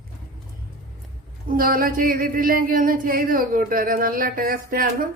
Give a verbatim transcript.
ഇതുപോലെ ചെയ്തിട്ടില്ലെങ്കിൽ ഒന്ന് ചെയ്ത് നോക്കൂ കൂട്ടുകാരെ, നല്ല ടേസ്റ്റാണ്.